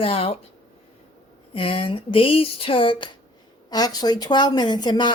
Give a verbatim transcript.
out. And these took actually twelve minutes in my